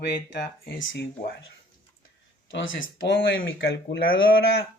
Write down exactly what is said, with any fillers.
beta es igual. Entonces pongo en mi calculadora